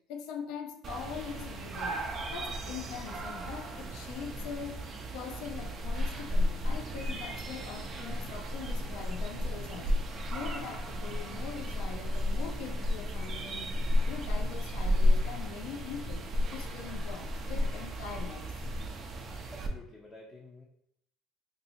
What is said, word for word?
It's sometimes always repeating. That's intense and that it shapes a person like constantly. I think that's what entrepreneurs often describe themselves as. More adaptable, more resilient, and more capable of handling you know, diverse challenges than many people who stay in jobs their entire lives. Absolutely, but I think